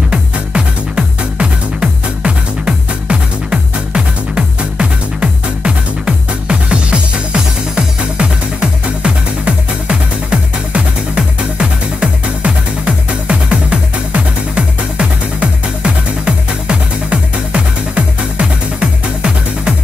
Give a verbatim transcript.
(no speech)